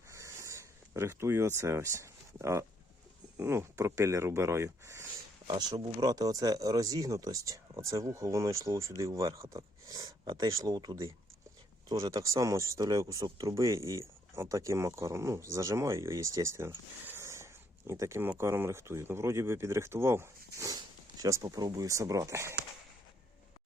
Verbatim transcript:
рихтую оце ось. А, ну, пропелер убираю. А щоб убрати оце розігнутость, оце вухо, воно йшло сюди вверх, отак. А те йшло туди. Тоже так само ось вставляю кусок труби і отаким макаром. Ну, зажимаю його, звісно. І таким макаром рихтую. Ну, вроді би підрихтував. Зараз спробую зібрати.